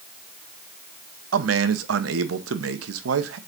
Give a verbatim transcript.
A man is unable to make his wife